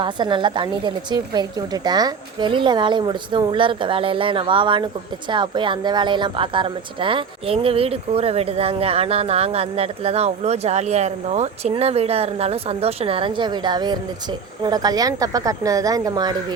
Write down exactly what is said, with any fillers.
வாசல் நல்லா தண்ணி தெளித்து பெருக்கி விட்டுட்டேன். வெளியில் வேலையை முடிச்சதும் உள்ளே இருக்க வேலையெல்லாம் என்னை வாவான்னு கூப்பிட்டுச்சு. போய் அந்த வேலையெல்லாம் பார்க்க ஆரம்பிச்சிட்டேன். எங்கள் வீடு கூரை வீடுதாங்க, ஆனால் நாங்கள் அந்த இடத்துல தான் அவ்வளோ ஜாலியாக இருந்தோம். சின்ன வீடாக இருந்தாலும் சந்தோஷம் நிறைஞ்ச வீடாகவே இருந்துச்சு. என்னோட கல்யாணத்தப்ப கட்டினது தான் இந்த மாடி வீடு.